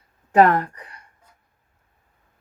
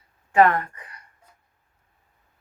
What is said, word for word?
Так.